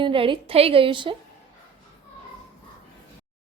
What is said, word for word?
Ready થઈ ગયું છે.